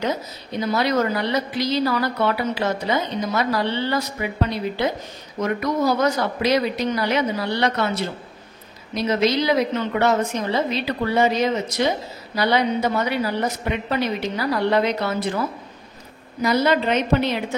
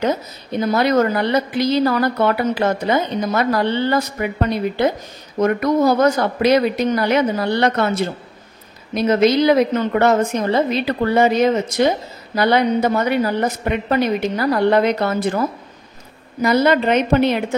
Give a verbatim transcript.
இந்த மாதிரி ஒரு நல்ல க்ளீனான காட்டன் கிளாத்தில் இந்த மாதிரி நல்லா ஸ்ப்ரெட் பண்ணி விட்டு ஒரு டூ ஹவர்ஸ் அப்படியே விட்டிங்கனாலே அது நல்லா காஞ்சிடும். நீங்கள் வெயிலில் வைக்கணும்னு கூட அவசியம் இல்லை, வீட்டுக்குள்ளாரையே வச்சு நல்லா இந்த மாதிரி நல்லா ஸ்ப்ரெட் பண்ணி விட்டிங்கன்னா நல்லாவே காஞ்சிரும். நல்லா ட்ரை பண்ணி எடுத்து